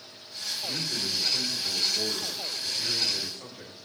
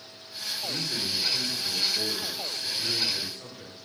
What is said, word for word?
Easily, principle of order is really, really something.